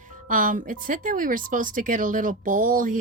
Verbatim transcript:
Um, it said that we were supposed to get a little bowl here.